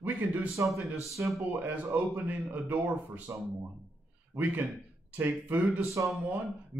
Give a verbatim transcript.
We can do something as simple as opening a door for someone. We can take food to someone.